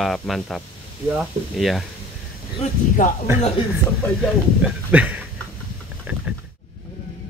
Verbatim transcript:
Mantap. Ya. Iya. Terus jika mulai sampai jauh.